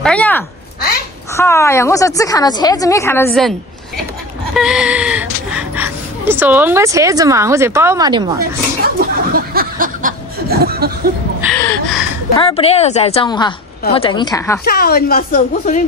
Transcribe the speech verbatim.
二娘，哎，哈呀，我说只看到车子没看到人。你说我车子嘛，我这宝马的嘛。二不得再找我哈，我带你看哈。啥你把手，我说你。